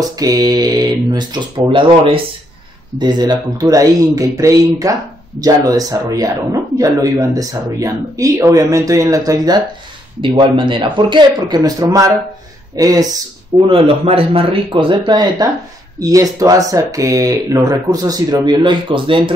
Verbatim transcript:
que nuestros pobladores desde la cultura inca y pre-inca ya lo desarrollaron, ¿no? Ya lo iban desarrollando. Y obviamente hoy en la actualidad de igual manera. ¿Por qué? Porque nuestro mar es uno de los mares más ricos del planeta y esto hace que los recursos hidrobiológicos dentro